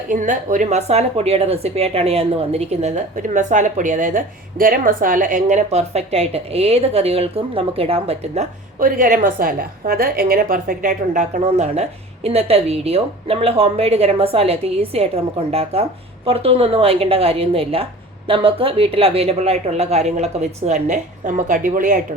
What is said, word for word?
ഇന്ന് ഒരു മസാലപ്പൊടിയുടെ റെസിപ്പി ആയിട്ടാണ് ഞാൻ ഇന്ന് വന്നിരിക്കുന്നത്. ഒരു മസാലപ്പൊടി, അതായത് ഗരം മസാല എങ്ങനെ പെർഫെക്റ്റ് ആയിട്ട് ഏത് കറികൾക്കും നമുക്ക് ഇടാൻ പറ്റുന്ന ഒരു ഗരം മസാല, അത് എങ്ങനെ പെർഫെക്റ്റ് ആയിട്ട് ഉണ്ടാക്കണമെന്നാണ് ഇന്നത്തെ വീഡിയോ. നമ്മൾ ഹോം മെയ്ഡ് ഗരം മസാലയൊക്കെ ഈസി ആയിട്ട് നമുക്ക് ഉണ്ടാക്കാം. പുറത്തുനിന്നൊന്നും വാങ്ങിക്കേണ്ട കാര്യമൊന്നുമില്ല. നമുക്ക് വീട്ടിൽ അവൈലബിൾ ആയിട്ടുള്ള കാര്യങ്ങളൊക്കെ വെച്ച് തന്നെ നമുക്ക് അടിപൊളിയായിട്ടുള്ള